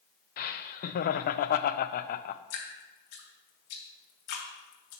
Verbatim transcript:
(no speech)